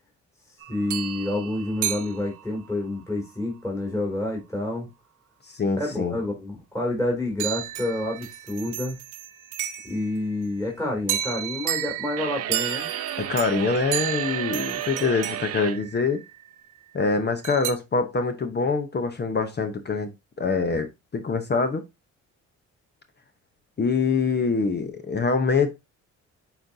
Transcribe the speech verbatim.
Se alguns dos meus amigos vai ter um Play, um Play cinco pra nós jogar e tal. Sim, é sim. Bom, é bom. Qualidade gráfica absurda. E é carinho, é carinho, mas, mas vale a pena, né? É carinho, né? E tô entendendo o que você tá querendo dizer. É, mas, cara, nosso papo tá muito bom. Tô gostando bastante do que a gente é, tem conversado. E realmente